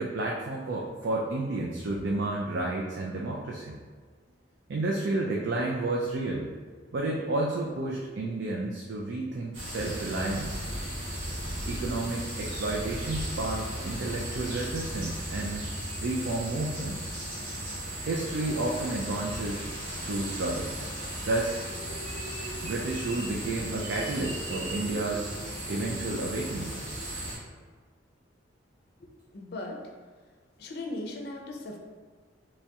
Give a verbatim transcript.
a platform for, for Indians to demand rights and democracy. Industrial decline was real, but it also pushed Indians to rethink self reliance. Economic exploitation sparked intellectual resistance and reform movements. History often advances through struggle. Thus, British rule became a catalyst for India's eventual awakening. But should a nation have to suffer